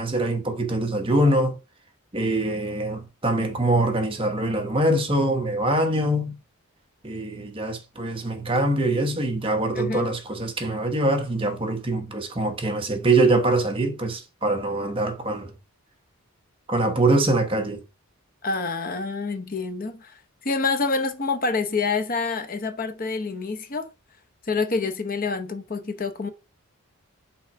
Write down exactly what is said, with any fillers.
hacer ahí un poquito el desayuno, eh, también como organizarlo el almuerzo, me baño, eh, ya después me cambio y eso, y ya guardo todas Ujú. las cosas que me va a llevar, y ya por último, pues como que me cepillo ya para salir, pues para no andar con, con apuros en la calle. Ah, entiendo. Sí, es más o menos como parecía esa, esa parte del inicio, solo que yo sí me levanto un poquito como